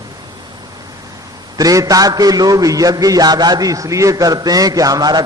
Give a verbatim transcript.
त्रेता के लोग यज्ञ यागादि इसलिए करते हैं कि हमारा